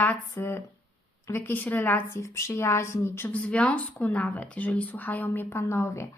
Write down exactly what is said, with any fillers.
pracy, w jakiejś relacji, w przyjaźni, czy w związku nawet, jeżeli słuchają mnie panowie.